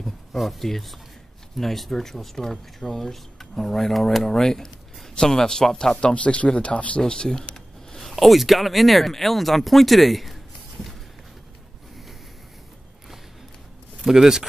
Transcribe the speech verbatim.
Oh, these nice Virtual Store controllers. All right, all right, all right. Some of them have swap top thumbsticks. We have the tops of those too. Oh, he's got them in there. Ellen's on point today. Look at this.